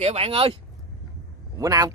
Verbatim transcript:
kìa bạn ơi. Bữa nào